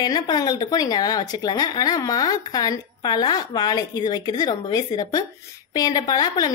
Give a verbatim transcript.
என்ன பழங்கள் இருக்கோ நீங்கள் அதெல்லாம் வச்சுக்கலாங்க. ஆனால் மா, கனி, பலா, வாழை இது வைக்கிறது ரொம்பவே சிறப்பு. இப்போ என்ற பலாப்பழம்